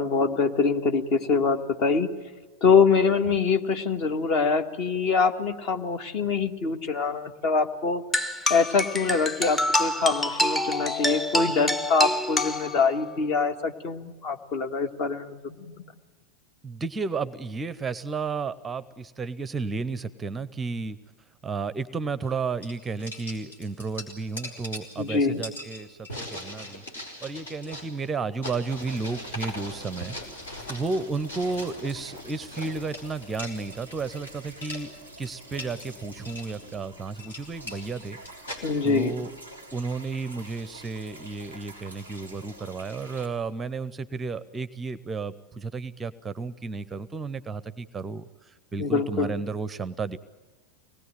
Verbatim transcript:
बहुत बेहतरीन तरीके से बात बताई। तो मेरे मन में ये प्रश्न ज़रूर आया कि आपने खामोशी में ही क्यों चुना? मतलब आपको ऐसा क्यों लगा कि आपको खामोशी में चुनना चाहिए? कोई डर था आपको, ज़िम्मेदारी थी या ऐसा क्यों आपको लगा? इस बारे में ज़रूर बताएँ। देखिए, अब ये फ़ैसला आप इस तरीके से ले नहीं सकते ना कि अ, एक तो मैं थोड़ा ये कह लें कि इंट्रोवर्ट भी हूँ, तो अब जी, ऐसे जाके सबसे कहना भी और ये कह लें कि मेरे आजू-बाजू भी लोग थे जो उस समय, वो उनको इस इस फ़ील्ड का इतना ज्ञान नहीं था, तो ऐसा लगता था कि किस पे जाके पूछूँ या क कहाँ से पूछूँ? तो एक भैया थे, जी, तो उन्होंने ही मुझे इससे ये ये कह लें कि रूबरू करवाया और अ, मैंने उनसे फिर एक ये अ, पूछा था कि क्या करूँ कि नहीं करूँ? तो उन्होंने कहा था कि करो, बिल्कुल बिल्कुल। तुम्हारे अंदर वो क्षमता दिख